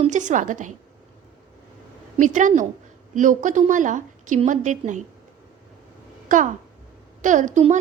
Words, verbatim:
तुमचे स्वागत आहे. मित्रांनो, लोक तुम्हाला किंमत देत नाहीत का? तर तुम्हाला